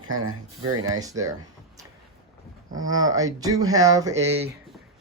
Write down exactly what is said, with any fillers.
kind of very nice there. Uh, I do have a